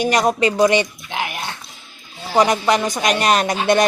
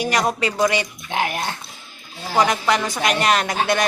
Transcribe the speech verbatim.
Hindi niya ako favorite. Ako nagpano sa kanya, nagdala